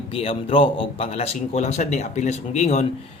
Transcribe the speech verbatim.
G M draw og pang alas singko lang sad ni apil na sa kong gingon